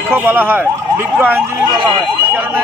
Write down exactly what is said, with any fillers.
বলা হয়, বিজ্ঞ আইনজীবী বলা হয়, কারণ